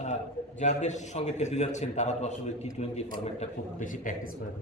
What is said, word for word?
যাদের সঙ্গে খেলতে যাচ্ছেন তারা তো আসলে টি টোয়েন্টি ফরম্যাটটা খুব বেশি প্র্যাকটিস করে